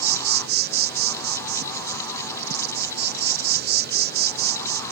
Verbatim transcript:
(no speech)